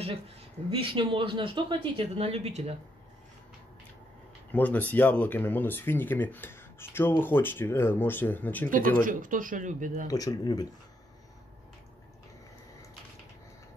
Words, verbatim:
Вишню можно, что хотите, это на любителя. Можно с яблоками, можно с финиками. Что вы хотите, э, можете начинку кто делать. Кто, кто что любит, да. Кто что любит.